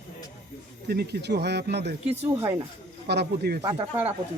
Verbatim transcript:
তিনি কিছু হয় আপনাদের? কিছু হয় না, পাড়া প্রতিবেশী। পাড়া প্রতিবেশী।